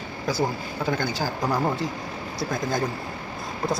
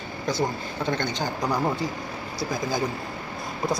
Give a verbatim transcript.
กระทรวงพัฒนาการแห่งชาติต่อมาเมื่อวันที่สิบแปดกันยายนพุทธศักราช